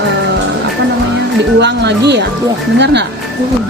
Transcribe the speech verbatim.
uh, apa namanya diulang lagi ya? Wah, dengar nggak? Uh.